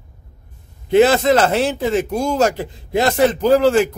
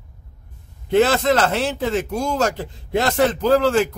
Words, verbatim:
¿Qué hace la gente de Cuba? ¿Qué, qué hace el pueblo de Cuba?